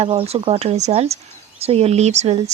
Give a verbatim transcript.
have also got results, so your leaves will